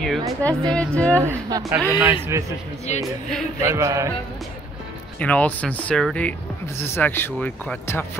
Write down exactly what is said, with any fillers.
You. Nice to meet you. Have a nice visit, Miss Leah. Bye bye. In all sincerity, this is actually quite tough for